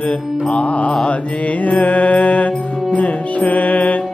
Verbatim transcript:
阿弥。